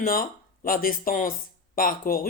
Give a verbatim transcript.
On a la distance parcourue.